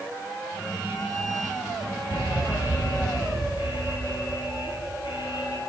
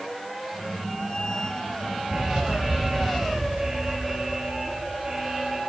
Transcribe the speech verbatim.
(no speech)